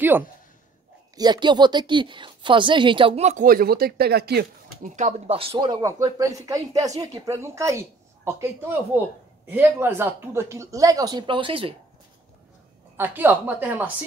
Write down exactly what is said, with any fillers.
Aqui, ó. E aqui eu vou ter que fazer, gente, alguma coisa. Eu vou ter que pegar aqui um cabo de vassoura, alguma coisa, para ele ficar em pezinho aqui, para ele não cair. Ok? Então eu vvou regularizar tudo aqui legalzinho para vocês verem. Aqui, ó, uma terra macia.